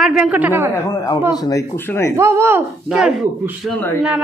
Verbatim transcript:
আর bank টাকা এখন আমার কাছে নাই, খুচরা নাই। বউ বউ না, খুচরা নাই।